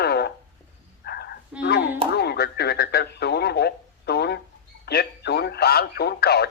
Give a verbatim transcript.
ลุงลุงก็ซื้อตั้งแต่ศูนย์หกศูนย์เจ็ดศูนย์สามศูนย์เก้า